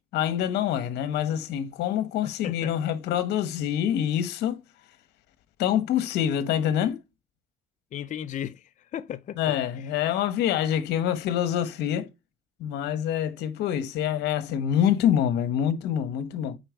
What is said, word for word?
Ainda não é, né? Mas assim, como conseguiram reproduzir isso tão possível, tá entendendo? Entendi. É, é uma viagem aqui, uma filosofia, mas é tipo isso, é, é assim, muito bom, velho, muito bom, muito bom.